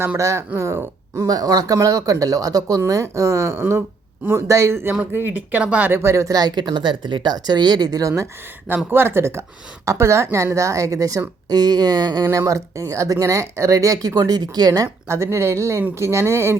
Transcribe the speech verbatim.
നമ്മുടെ ഉണക്കമുളകൊക്കെ ഉണ്ടല്ലോ അതൊക്കെ ഒന്ന് ഒന്ന് ഇതായി നമുക്ക് ഇടിക്കണ പാര പരുവത്തിലായി കിട്ടുന്ന തരത്തിൽ ഇട്ടാൽ ചെറിയ രീതിയിലൊന്ന് നമുക്ക് വറുത്തെടുക്കാം. അപ്പോൾ ഇതാ ഞാനിതാ ഏകദേശം ഈ ഇങ്ങനെ വറ അതിങ്ങനെ റെഡിയാക്കിക്കൊണ്ടിരിക്കുകയാണ്. അതിൻ്റെ ഇടയിൽ എനിക്ക് ഞാൻ